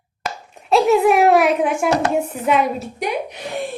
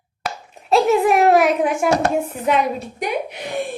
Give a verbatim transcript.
Hepinize merhaba arkadaşlar. Bugün sizlerle birlikte